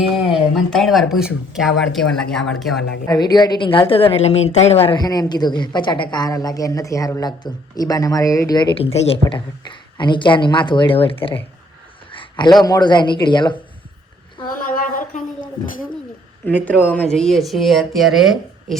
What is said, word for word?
મને ત્રણ વાર પૂછ્યું કે આ વાળ કેવા લાગે આ વાળ કેવા લાગે. વિડીયો એડિટિંગ હાલતો હતો ને એટલે મેં ત્રણ વાર એને એમ કીધું કે પચાસ ટકા સારા લાગે નથી સારું લાગતું. એ બાને મારે વિડીયો એડિટિંગ થઈ જાય ફટાફટ અને ક્યાંની માથું વેડે વેડ કરે. હાલો મોડું થાય નીકળી હાલો મિત્રો. અમે જઈએ છીએ અત્યારે